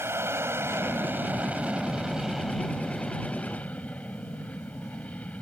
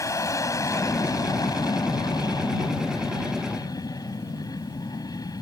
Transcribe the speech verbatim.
(no speech)